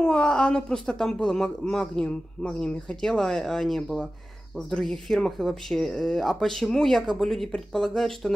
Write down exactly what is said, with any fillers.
Ну, оно просто там было магниум. Магниум я хотела, а не было в других фирмах и вообще. А почему якобы люди предполагают, что